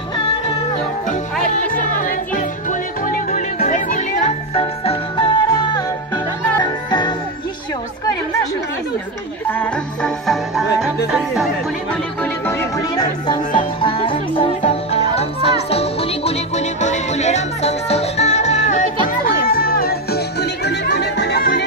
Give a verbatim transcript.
Еще ускорим нашу песню.